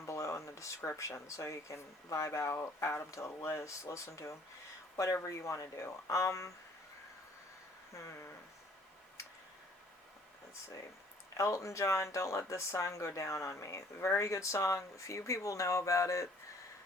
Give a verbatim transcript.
below in the description so you can vibe out, add them to the list, listen to them, whatever you want to do. Um, hmm. Let's see. Elton John, Don't Let This Sun Go Down on Me. Very good song. Few people know about it.